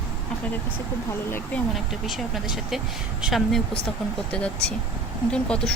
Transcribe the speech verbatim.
আপনাদের কাছে খুব ভালো লাগবে এমন একটা বিষয় আপনাদের সাথে সামনে উপস্থাপন করতে যাচ্ছি। দেখুন কত